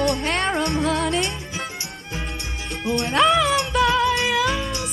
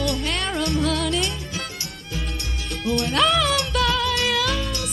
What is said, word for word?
Oh, harem, honey, when I'm